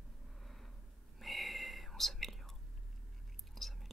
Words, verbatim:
Mais on s'améliore. On s'améliore.